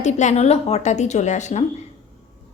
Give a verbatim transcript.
Plan হলো হঠাৎই চলে আসলাম।